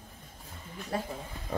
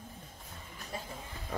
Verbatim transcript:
Đây.